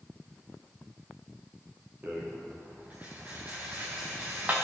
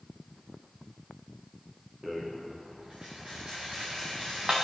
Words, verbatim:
(no speech)